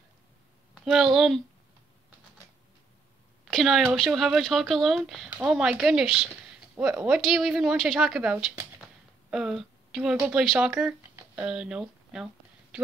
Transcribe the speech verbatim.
Well, um, can I also have a talk alone? Oh my goodness. What, what do you even want to talk about? Uh, do you want to go play soccer? Uh, no, no.